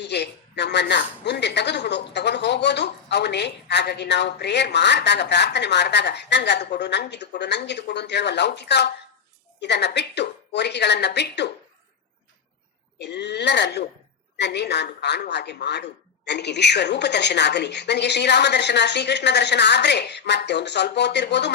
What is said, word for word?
ಹೀಗೆ ನಮ್ಮನ್ನ ಮುಂದೆ ತೆಗೆದು ಹುಡು ತಗೊಂಡು ಹೋಗೋದು ಅವನೇ. ಹಾಗಾಗಿ ನಾವು ಪ್ರೇಯರ್ ಮಾಡಿದಾಗ, ಪ್ರಾರ್ಥನೆ ಮಾಡಿದಾಗ ನಂಗ ಅದು ಕೊಡು, ನಂಗಿದು ಕೊಡು, ನಂಗಿದು ಕೊಡು ಅಂತ ಹೇಳುವ ಲೌಕಿಕ ಇದನ್ನ ಬಿಟ್ಟು, ಕೋರಿಕೆಗಳನ್ನ ಬಿಟ್ಟು ಎಲ್ಲರಲ್ಲೂ ನನ್ನೇ ನಾನು ಕಾಣುವ ಹಾಗೆ ಮಾಡು, ನನಗೆ ವಿಶ್ವ ರೂಪ ದರ್ಶನ ಆಗಲಿ, ನನಗೆ ಶ್ರೀರಾಮ ದರ್ಶನ, ಶ್ರೀಕೃಷ್ಣ ದರ್ಶನ ಆದ್ರೆ ಮತ್ತೆ ಒಂದು ಸ್ವಲ್ಪ ಹೊತ್ತಿರ್ಬೋದು,